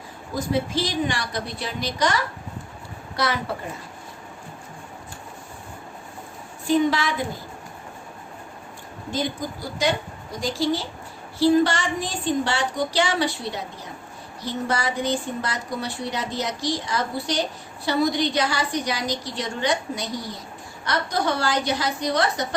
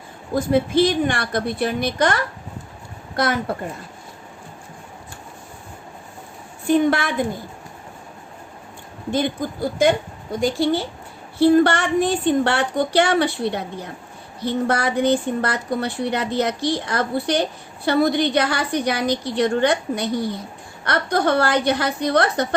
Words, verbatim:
उसमें फिर ना कभी चढ़ने का कान पकड़ा। सिंबाद ने, दीर्घ उत्तर को देखेंगे। हिंदबाद ने सिंबाद को क्या मशवरा दिया? हिंदबाद ने सिंबाद को मशवरा दिया कि अब उसे समुद्री जहाज से जाने की जरूरत नहीं है, अब तो हवाई जहाज से वह सफर